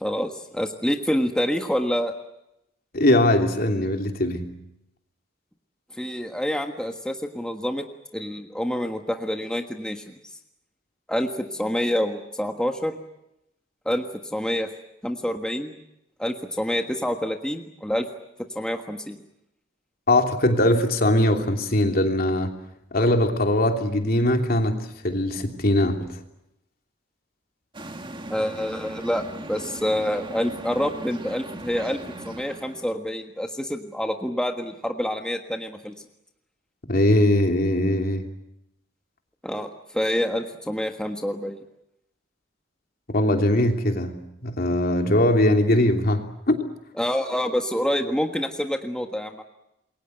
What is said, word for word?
خلاص أس... ليك في التاريخ ولا؟ ايه عادي، اسألني واللي تبي. في أي عام تأسست منظمة الأمم المتحدة اليونايتد نيشنز؟ ألف وتسعمية وتسعتاشر، ألف وتسعمية وخمسة وأربعين، ألف وتسعمية وتسعة وتلاتين، ولا ألف وتسعمية وخمسين؟ اعتقد ألف وتسعمية وخمسين، لان اغلب القرارات القديمة كانت في الستينات. آه لا بس آه ألف قربت أنت. ألف هي ألف وتسعمية وخمسة وأربعين، تأسست على طول بعد الحرب العالمية الثانية ما خلصت. ايه. اه فهي ألف وتسعمية وخمسة وأربعين. والله جميل كذا. آه جوابي يعني قريب ها. اه اه بس قريب، ممكن احسب لك النقطة يا عم.